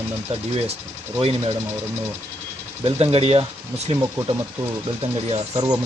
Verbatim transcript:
ಬಂದಂಥ D Y S P Rohini madam ಅವರನ್ನು ಬೆಳ್ತಂಗಡಿಯ Muslim ಒಕ್ಕೂಟ ಮತ್ತು ಬೆಳ್ತಂಗಡಿಯ ಸರ್ವ